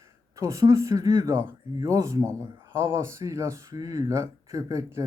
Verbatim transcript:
Tosunu sürdüğü dağ, yozmalı, havasıyla, suyuyla, köpekleri,